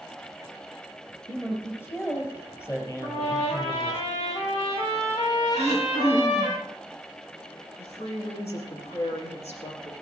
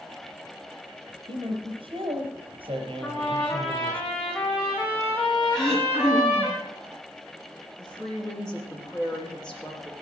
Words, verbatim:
The free winds of the prairie had swept the